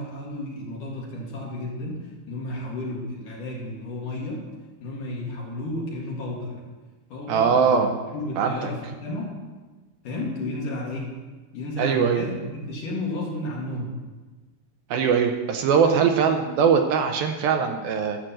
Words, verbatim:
الموضوع ده كان صعب جدا ان هم يحولوا العلاج من هو ميه ان هم يحولوه كانه باودر. فهو باودر اه بتاع فهمتك. السما، فهمت، وينزل على ايه؟ ينزل على ايوه ايوه الناس تشمه غصب عنهم. ايوه ايوه بس دوت، هل فعلا دوت بقى عشان فعلا آه